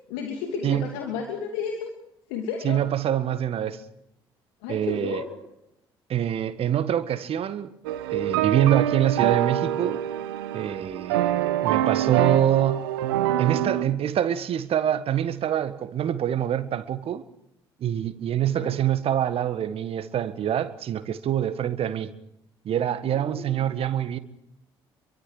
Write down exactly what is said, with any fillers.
¿Me dijiste que te ha Sí, pasado más de una vez eso? ¿En sí me ha serio? pasado más de una vez. Ay, qué horror. Eh, eh, en otra ocasión, eh, viviendo aquí en la Ciudad de México, eh, me pasó, en esta, en esta vez sí estaba, también estaba, co- no me podía mover tampoco, y, y en esta ocasión no estaba al lado de mí esta entidad, sino que estuvo de frente a mí, y era, y era un señor ya muy bien.